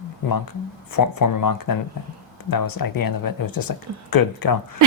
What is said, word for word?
monk, for, former monk, then that was like the end of it. It was just like, good, go.